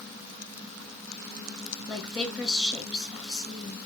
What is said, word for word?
like vaporous shapes I've seen.